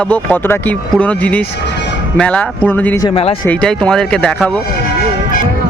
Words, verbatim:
কতটা কি পুরনো জিনিস মেলা, পুরনো জিনিসের মেলা সেইটাই তোমাদেরকে দেখাবো।